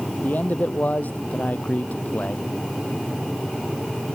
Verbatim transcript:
The end of it was that I agreed to play.